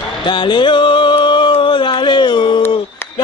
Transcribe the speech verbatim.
Dale, oh, dale, oh.